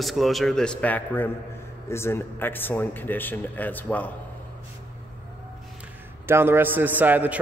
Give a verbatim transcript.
Disclosure, this back rim is in excellent condition as well. Down the rest of the side of the truck.